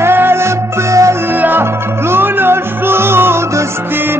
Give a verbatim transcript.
bella luna su destino.